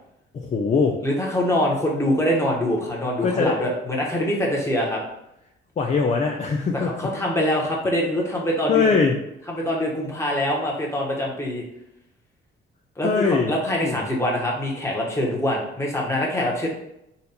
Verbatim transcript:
โอ้โหหรือถ้าเขานอนคนดูก็ได้นอนดูเขานอนดูเขาหลับด้วยเหมือน Academy Fantasia ครับไหวหัวเนี่ยแต่เขาทำไปแล้วครับประเด็นคือทำไปตอนเดือนทำไปตอนเดือนกุมภาแล้วมาเป็นตอนประจำปีแล้วคือแล้วภายในสามสิบวันนะครับมีแขกรับเชิญทุกวันไม่ซ้ำนะและแขกรับเชิญ